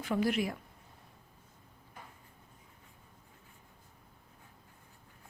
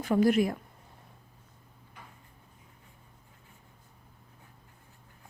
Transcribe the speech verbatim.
from the rear.